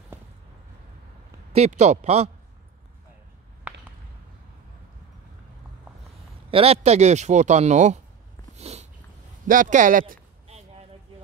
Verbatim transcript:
Tip top, ha? Rettegős volt annó, de hát kellett.